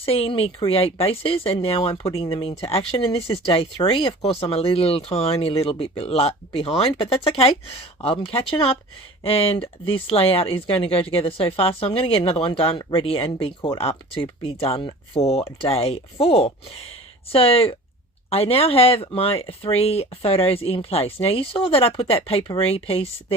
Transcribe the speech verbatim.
seen me create bases, and now I'm putting them into action, and this is day three. Of course, I'm a little tiny little bit behind, but that's okay. I'm catching up, and this layout is going to go together so fast, so I'm going to get another one done, ready and be caught up to be done for day four. So I now have my three photos in place. Now you saw that I put that papery piece there.